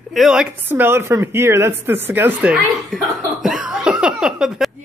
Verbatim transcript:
Ew, I can smell it from here. That's disgusting. I know.